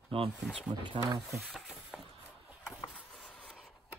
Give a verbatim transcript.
Ninepence MacArthur.